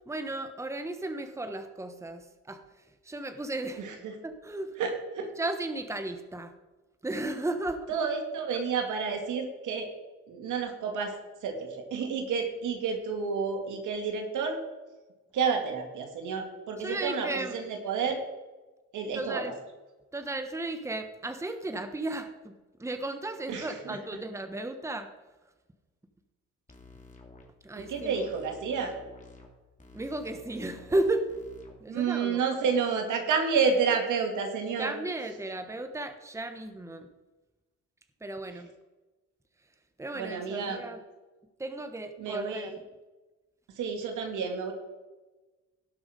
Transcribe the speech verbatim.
Bueno, organicen mejor las cosas. Ah, yo me puse... Chao sindicalista. Todo esto venía para decir que no nos copas ser jefe y que, y que, tu, y que el director que haga terapia, señor. Porque yo si está en una posición de poder, esto total, va a pasar. Total, yo le dije, ¿hacés terapia? ¿Le contás eso a tu terapeuta? Ay, ¿Qué sí. te dijo que hacía? Me dijo que sí. mm, no se nota. Cambie de terapeuta, señor. Cambie de terapeuta ya mismo. Pero bueno. Pero bueno, bueno amiga, amiga, tengo que... Me voy... Sí, yo también. Me voy